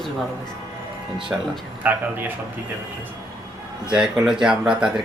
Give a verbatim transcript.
ভালো হয়েছে ইনশাআল্লাহ টাকা দিয়ে সব দিতে পারতেছি যাই করলো যে আমরা তাদের